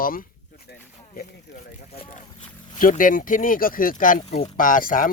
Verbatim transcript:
หอมจุดเด่นของที่นี่คืออะไรครับอาจารย์จุดเด่นที่นี่ก็คือการปลูกป่าสาม